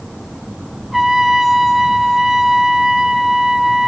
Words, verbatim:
(no speech)